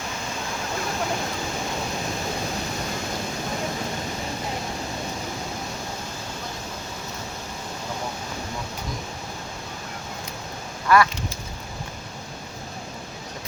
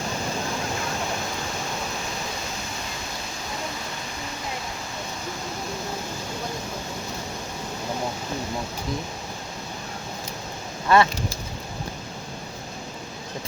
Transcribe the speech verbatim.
monkey monkey ah